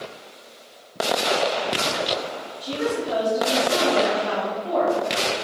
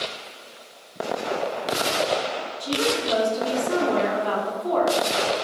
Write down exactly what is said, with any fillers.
She was supposed to be somewhere about the fourth.